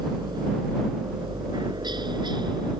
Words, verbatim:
(no speech)